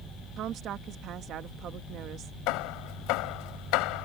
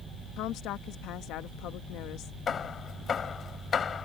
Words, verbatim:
Comstock has passed out of public notice.